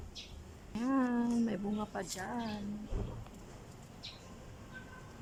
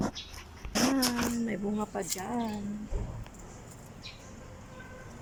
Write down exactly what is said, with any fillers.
Yan, may bunga pa dyan.